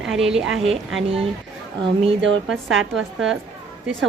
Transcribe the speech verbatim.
आलेली आहे आणि मी जवळपास सात वाजता ते